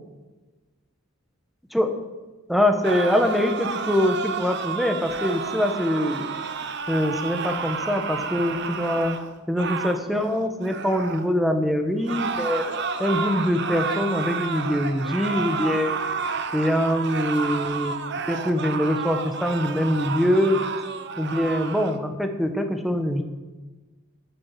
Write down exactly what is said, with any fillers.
Tu vois, ah, c'est à la mairie que tu, peux- tu pourras trouver, parce que ici, là, c'est- euh, ce n'est pas comme ça, parce que tu dois, les associations, ce n'est pas au niveau de la mairie, mais un groupe de personnes avec une idéologie, ou bien ayant euh, quelques ressortissants du même milieu, ou bien, bon, en fait, quelque chose de